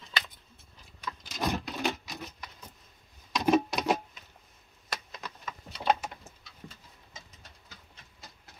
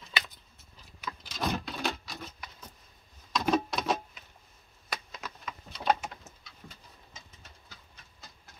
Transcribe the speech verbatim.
(no speech)